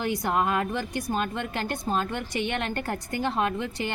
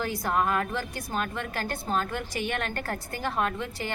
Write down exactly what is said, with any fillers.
ఈ హార్డ్ వర్క్కి smart work అంటే స్మార్ట్ వర్క్ చేయాలంటే ఖచ్చితంగా హార్డ్ వర్క్ చేయాలి.